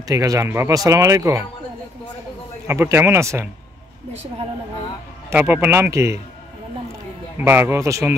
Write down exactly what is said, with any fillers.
ঠিক আছে জানবো। আপা আসসালামু আলাইকুম। আপু কেমন আছেন? বেশি ভালো না ভাই। তারপর আপনার নাম কি? আমার নাম মায়া। বাহ, কত সুন্দর।